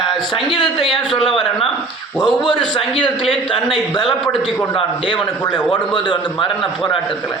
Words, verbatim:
சங்கீதத்தை ஏன் சொல்ல வரேன்னா, ஒவ்வொரு சங்கீதத்திலையும் தன்னை பலப்படுத்தி கொண்டான் தேவனுக்குள்ளே ஓடும்போது அந்த மரண போராட்டத்தில்.